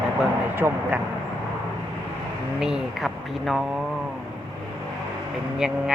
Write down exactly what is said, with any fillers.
ในเบิ่งในชมกันนี่ครับพี่น้องเป็นยังไง